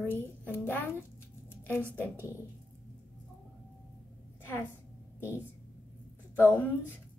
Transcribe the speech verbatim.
and then instantly. It has these phones